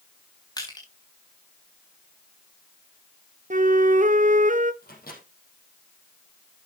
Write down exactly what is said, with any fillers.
(no speech)